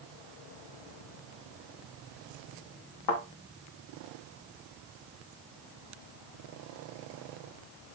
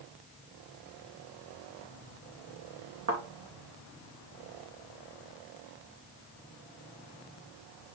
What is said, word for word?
(no speech)